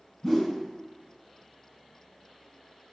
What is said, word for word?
(no speech)